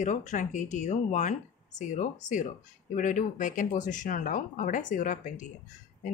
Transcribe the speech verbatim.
Zero truncate ചെയ്തു one zero zero. ഇവിടെ ഒരു വേക്കൻറ്റ് പൊസിഷൻ ഉണ്ടാവും, അവിടെ സീറോ അപ്പൻഡ് ചെയ്യുക.